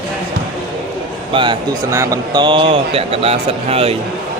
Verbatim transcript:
bà tu sna bắn to kẹt cả đa sật hơi